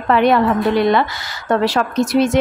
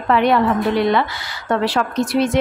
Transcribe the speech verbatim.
পারি আলহামদুলিল্লাহ। তবে সব কিছুই যে